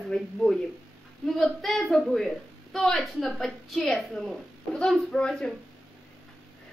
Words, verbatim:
будем. Ну вот это будет точно по-честному. Потом спросим.